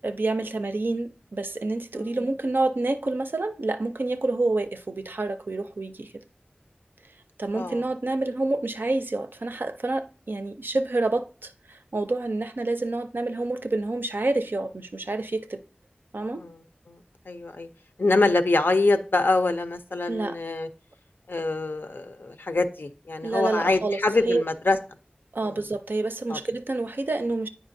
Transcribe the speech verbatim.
بيعمل تمارين، بس إن أنتِ تقولي له ممكن نقعد ناكل مثلًا، لأ ممكن ياكل وهو واقف وبيتحرك ويروح وييجي كده. طب ممكن آه. نقعد نعمل الhomework مش عايز يقعد، فأنا ح فأنا يعني شِبه ربطت موضوع إن إحنا لازم نقعد نعمل homework بإن هو مش عارف يقعد، مش مش عارف يكتب، فاهمة؟ إمم، إمم، أيوه، أيوه. إنما لا بيعيّط بقى ولا مثلًا لأ. آآ الحاجات دي، يعني لا، هو لا، لأ عادي خالص، حابب هي المدرسة. آه إمم، بالضبط، هي بس طب مشكلتنا الوحيدة إنه مش